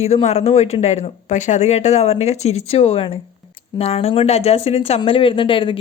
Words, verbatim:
ഇത് മറന്നു പോയിട്ടുണ്ടായിരുന്നു. പക്ഷെ അത് കേട്ടത് അവർണിക ചിരിച്ചു പോവുകയാണ്. നാണം കൊണ്ട് അജാസിനും ചമ്മൽ വരുന്നുണ്ടായിരുന്നു